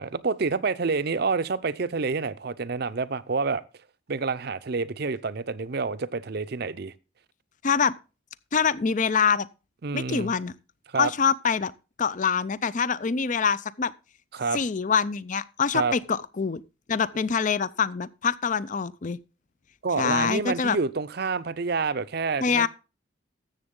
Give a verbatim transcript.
แล้วปกติถ้าไปทะเลนี่อ้อจะชอบไปเที่ยวทะเลที่ไหนพอจะแนะนำได้ปะเพราะว่าแบบเป็นกำลังหาทะเลไปเที่ยวอยู่ตอนนี้แต่นึกไม่ออกว่าจะไปทะเลที่ไหนดีถ้าแบบถ้าแบบมีเวลาแบบอืไม่กี่วันมอ่ะก็ชอบครับไปแบบเกาะล้านนะแต่ถ้าแบบเอ้ยมีเวลาสักแบบครับสี่วันอย่างเงี้ยก็ชอบไปครับเกาะกูดแต่แบบเป็นทะเลแบบฝั่งแบบภาคตะวันออกเลยเกาะใช่ล้านนี่มันที่อก็จะแบบยู่ตรงข้ามพัทยาแบบแค่พยา นั่ง